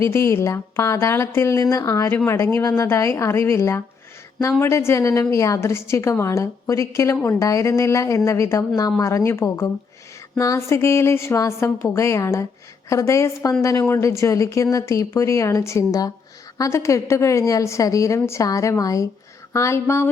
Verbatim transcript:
വിധിയില്ല. പാതാളത്തിൽ നിന്ന് ആരും മടങ്ങി വന്നതായി അറിവില്ല. നമ്മുടെ ജനനം യാദൃശ്ചികമാണ്. ഒരിക്കലും ഉണ്ടായിരുന്നില്ല എന്ന വിധം നാം മറഞ്ഞു പോകും. നാസികയിലെ ശ്വാസം പുകയാണ്. ഹൃദയസ്പന്ദനം കൊണ്ട് ജ്വലിക്കുന്ന തീപ്പൊരിയാണ് ചിന്ത. അത് കെട്ടുകഴിഞ്ഞാൽ ശരീരം ചാരമായി. ആത്മാവ്